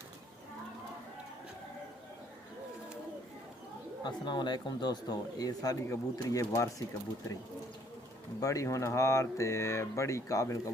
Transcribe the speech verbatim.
अस्सलाम वालेकुम दोस्तों, ये सारी कबूतरी है वारसी कबूतरी, बड़ी होनहार ते बड़ी काबिल।